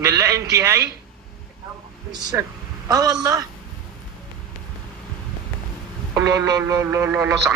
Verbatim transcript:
بالله انت هاي؟ اه والله. الله الله الله الله الله